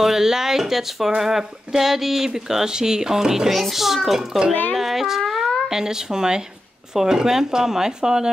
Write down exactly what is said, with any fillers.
Coca-Cola Light, that's for her daddy because he only drinks Coca-Cola Light. And it's for my for her grandpa, my father.